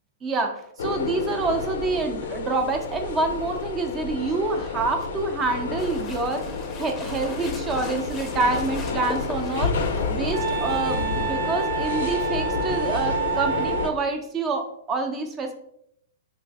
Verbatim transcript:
Yeah, so these are also the uh, drawbacks. And one more thing is that you have to handle your he- health insurance, retirement plans, on all based uh, because in the fixed uh, company provides you all these facilities